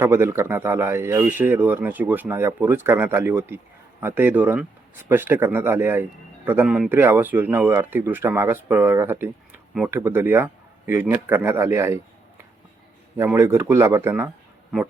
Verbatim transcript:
मोठा बदल करण्यात आला आहे. याविषयी धोरणाची घोषणा यापूर्वीच करण्यात आली होती. आता हे धोरण स्पष्ट करण्यात आले आहे. प्रधानमंत्री आवास योजना व आर्थिकदृष्ट्या मागास प्रवर्गासाठी मोठे बदल या योजनेत करण्यात आले आहे. यामुळे घरकुल लाभार्थ्यांना मोठा